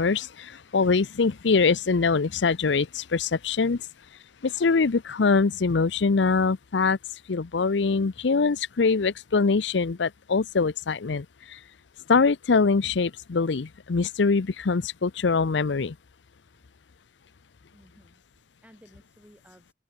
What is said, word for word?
First, while they think fear is unknown exaggerates perceptions, mystery becomes emotional, facts feel boring, humans crave explanation but also excitement. Storytelling shapes belief, mystery becomes cultural memory.